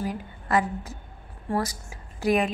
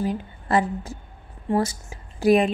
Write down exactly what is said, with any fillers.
are most really